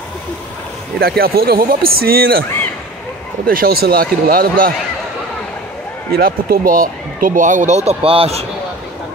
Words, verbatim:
E daqui a pouco eu vou pra piscina. Vou deixar o celular aqui do lado pra ir lá pro tobo, tobo água da outra parte.